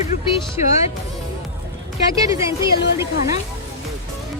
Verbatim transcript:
Rupees shirt. क्या क्या design से येलो वाला दिखाना।